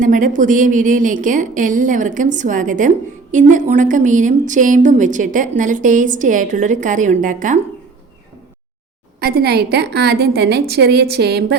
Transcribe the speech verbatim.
നമ്മുടെ പുതിയ വീഡിയോയിലേക്ക് എല്ലാവർക്കും സ്വാഗതം. ഇന്ന് ഉണക്കമീനും ചേമ്പും വെച്ചിട്ട് നല്ല ടേസ്റ്റി ആയിട്ടുള്ളൊരു കറി ഉണ്ടാക്കാം. അതിനായിട്ട് ആദ്യം തന്നെ ചെറിയ ചേമ്പ്